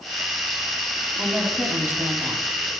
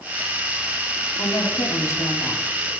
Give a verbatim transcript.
We'll never get where he's going now.